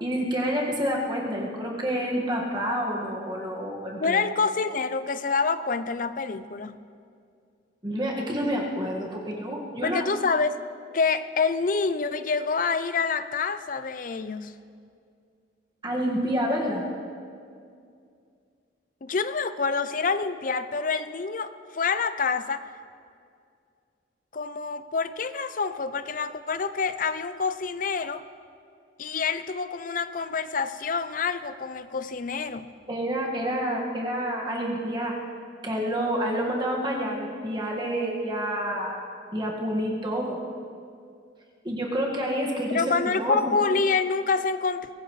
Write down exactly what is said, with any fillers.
Y ni siquiera ella que se da cuenta, yo creo que el papá o lo, o lo ¿No era el cocinero que se daba cuenta en la película? Me, es que no me acuerdo, porque yo... yo porque no... tú sabes que el niño llegó a ir a la casa de ellos. A limpiar, ¿verdad? Yo no me acuerdo si era limpiar, pero el niño fue a la casa como... ¿Por qué razón fue? Porque me acuerdo que había un cocinero y él tuvo como una conversación, algo con el cocinero. Era, era, era a limpiar, que a él lo, a él lo mandaban para allá y a, le, y a, y a pulir todo. Y yo creo que ahí es que... Pero cuando él fue a pulir, él nunca se encontró